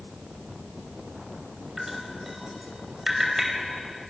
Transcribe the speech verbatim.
(no speech)